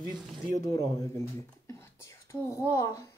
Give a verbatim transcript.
Wie Diodora Heugen. Diodora.